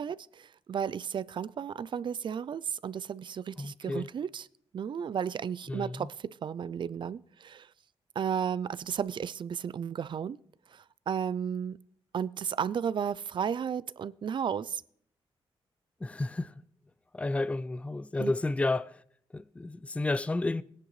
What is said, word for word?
weil ich sehr krank war Anfang des Jahres und das hat mich so richtig Okay. gerüttelt, ne, weil ich eigentlich immer Mhm. topfit war mein Leben lang. Ähm, also, das hat mich echt so 'n bisschen umgehauen. Ähm, und das andere war Freiheit und 'n Haus. Freiheit und 'n Haus. Ja, Ja. das sind ja d das sind ja schon irgend